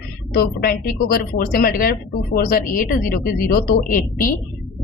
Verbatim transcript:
तो ट्वेंटी को अगर फोर से मल्टीप्लाई, टू फोर ज़र एट, जीरो के जीरो, तो एट्टी